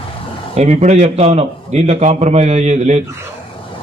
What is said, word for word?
మేము ఇప్పుడే చెప్తా ఉన్నాం, దీంట్లో కాంప్రమైజ్ అయ్యేది లేదు.